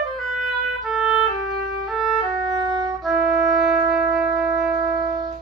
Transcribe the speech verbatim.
(no speech)